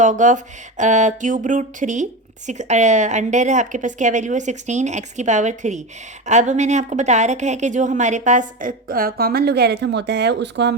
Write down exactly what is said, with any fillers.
log of uh, cube root three six under uh, आपके पास क्या value है sixteen x की पावर थ्री। अब मैंने आपको बता रखा है कि जो हमारे पास कॉमन uh, लॉगरिथम होता है उसको हम